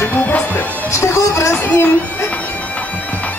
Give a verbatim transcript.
С какого просто? С какого просто с ним?